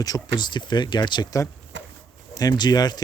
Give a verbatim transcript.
Çok pozitif ve gerçekten hem ciğer